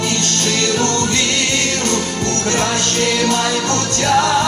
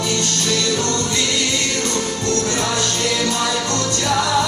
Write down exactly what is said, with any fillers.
І щиру віру у краще майбуття.